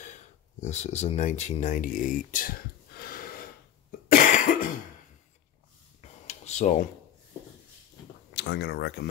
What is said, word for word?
This is a nineteen ninety-eight. So, I'm going to recommend